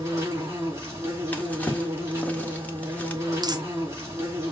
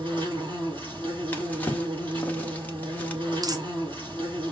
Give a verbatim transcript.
(no speech)